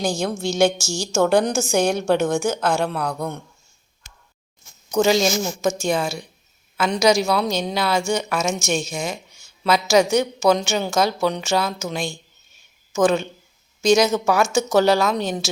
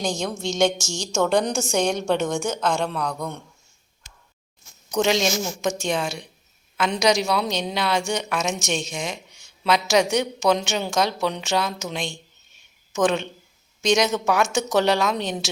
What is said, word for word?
னையும் விலக்கி தொடர்ந்து செயல்படுவது அறமாகும். குறள் எண் முப்பத்தி ஆறு. அன்றறிவாம் எண்ணாது அறஞ்செய்க, மற்றது பொன்றங்கால் பொன்றான் துணை. பொருள்: பிறகு பார்த்து கொள்ளலாம் என்று